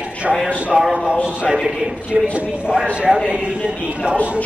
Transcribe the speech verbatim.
Giant Star 老师在这里，这里是你发现下的一个你老师。